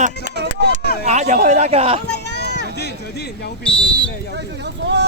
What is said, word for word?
啊，入去得㗎。隨天隨天，右邊隨天，你係右邊。